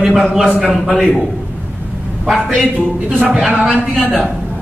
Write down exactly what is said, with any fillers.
Menyebarluaskan baliho. Partai itu, itu sampai anak ranting ada.